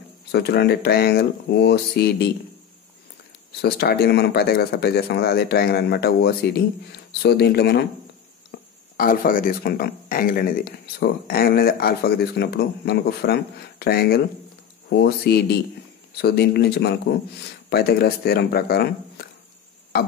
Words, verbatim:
So చూడండి triangle OCD. So స్టార్టింగ్లో మనం పైథాగరస్ అప్లై చేస్తాం కదా, అదే ట్రయాంగిల్ అనమాట ఓసిడి. సో దీంట్లో మనం ఆల్ఫాగా తీసుకుంటాం యాంగిల్ అనేది. సో యాంగిల్ అనేది ఆల్ఫాగా తీసుకున్నప్పుడు మనకు ఫ్రమ్ ట్రయాంగిల్ ఓసిడి, సో దీంట్లో నుంచి మనకు పైథాగరస్ థీరం ప్రకారం